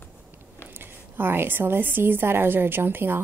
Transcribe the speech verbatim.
Alright, so let's use that as our jumping off